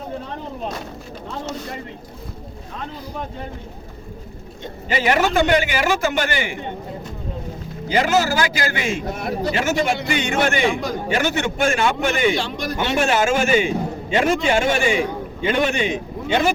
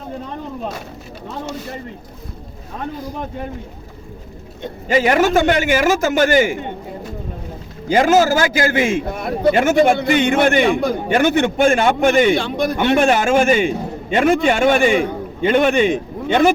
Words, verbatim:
நானூறு ரூபாய் நானூறு கேள்வி நானூறு ரூபாய் கேள்வி இருநூத்தி ஐம்பது இருநூத்தி ஐம்பது இருநூறு ரூபாய் கேள்வி இருநூத்தி பத்து இருபது இருநூத்தி முப்பது நாற்பது ஐம்பது அறுபது இருநூத்தி அறுபது எழுபது